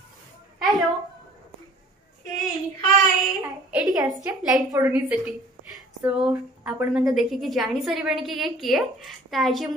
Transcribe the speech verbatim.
hello hi eighty आसचे light पड़ुनी सेठी सो आपण मन देखि कि जानि सरी बणी कि ये किए त आज